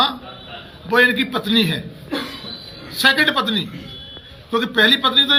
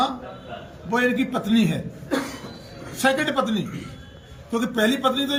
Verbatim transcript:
वो इनकी पत्नी है, सेकंड पत्नी, क्योंकि पहली पत्नी तो